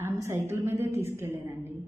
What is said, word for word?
ఆమె సైకిల్ మీదే తీసుకెళ్లేదండి.